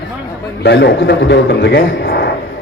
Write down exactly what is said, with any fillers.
Đại lộ cái tốc độ tầm rồi nghe.